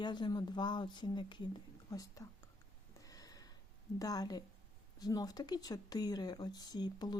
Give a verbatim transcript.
В'язуємо два оці накиди, ось так. Далі знов таки чотири оці